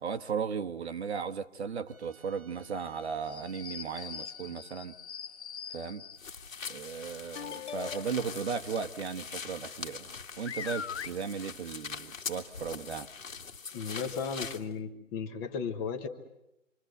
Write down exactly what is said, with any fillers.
اوقات فراغي ولما اجي عاوز اتسلى كنت بتفرج مثلا على انمي معين مشهور مثلا، فاهم؟ آه، ف- فده اللي كنت بضيع في وقت يعني الفترة الأخيرة. وأنت طيب كنت بتعمل إيه في ال- في وقت الفراغ بتاعك؟ ده فعلا كان من من حاجات الهوايات